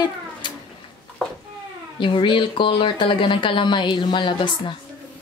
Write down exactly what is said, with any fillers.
Yung real color talaga ng calamay lumalabas na.